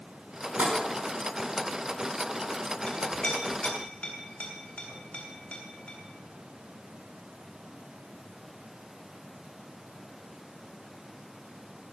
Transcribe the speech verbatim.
(no speech)